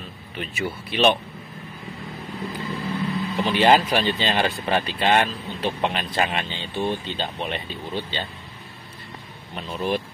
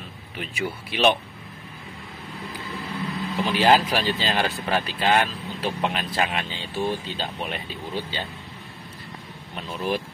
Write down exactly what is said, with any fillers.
tujuh kilo. Kemudian selanjutnya yang harus diperhatikan untuk pengencangannya itu tidak boleh diurut ya. Menurut